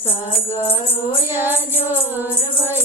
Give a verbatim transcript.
सागरो या जोर